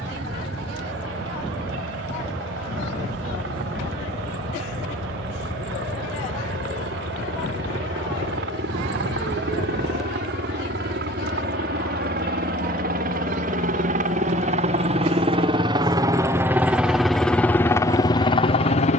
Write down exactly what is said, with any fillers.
(no speech)